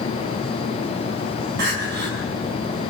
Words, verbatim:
(no speech)